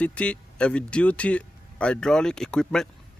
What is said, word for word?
heavy duty hydraulic equipment